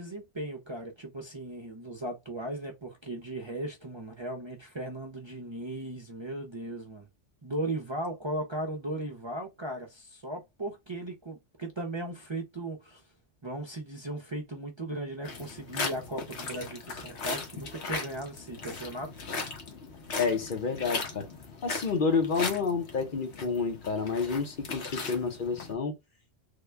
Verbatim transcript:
desempenho, cara, tipo assim, nos atuais, né? Porque de resto, mano, realmente Fernando Diniz, meu Deus, mano. Dorival, colocaram Dorival, cara, só porque ele, porque também é um feito, vamos se dizer, um feito muito grande, né? Conseguir ir à Copa do Brasil com São Paulo, que nunca tinha ganhado esse campeonato. É, isso é verdade, cara. Assim, o Dorival não é um técnico ruim, cara, mas ele se conseguiu na seleção.